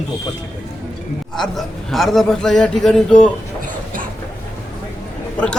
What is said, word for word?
अर्धा अर्धा बसला या ठिकाणी जो